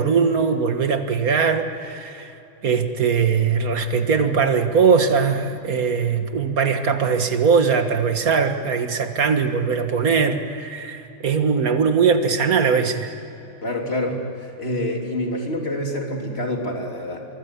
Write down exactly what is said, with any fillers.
uno, volver a pegar, este, rasquetear un par de cosas, eh, un, varias capas de cebolla, atravesar, a ir sacando y volver a poner. Es un laburo muy artesanal a veces. Claro, claro. Eh, y me imagino que debe ser complicado para